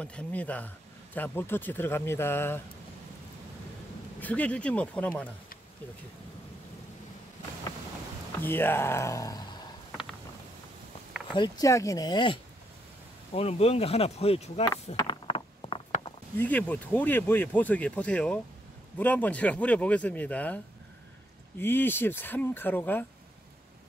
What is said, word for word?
됩니다. 자, 물터치 들어갑니다. 죽여주지 뭐, 포나마나. 이렇게. 이야. 헐짝이네. 오늘 뭔가 하나 보여주갔어. 이게 뭐 돌이 뭐예요? 보석이에요. 보세요. 물 한번 제가 뿌려보겠습니다. 이십삼 가로가